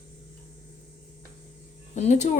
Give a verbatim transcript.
ഒന്ന് ചൂട്